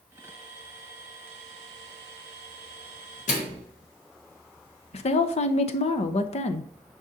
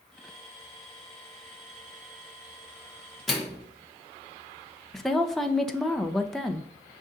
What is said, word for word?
If they all find me tomorrow, what then?